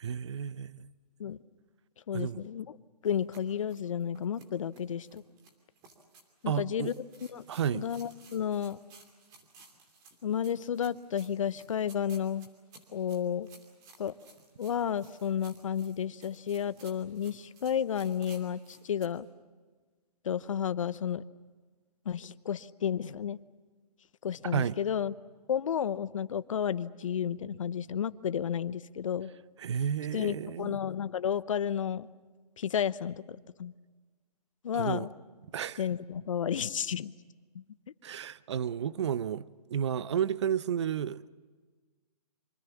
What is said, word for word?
へえ。うん、そうあ、でもですね。Mac に限らずじゃないか、Mac だけでした。なんかあ、自分おはい。が、その生まれ育った東海岸の方がは、そんな感じでしたし、あと西海岸に、まあ、父がと母がその、まあ、引っ越しっていうんですかね。引っ越したんではい。すけど、ここもなんかおかわり自由みたいな感じでした。Mac ではないんですけど、へ普通にここえ。のなんかローカルのピザ屋さんとかだったかな。あ、でも、は、全然おかわり自由。あの、僕もあの、今、アメリカに住んでる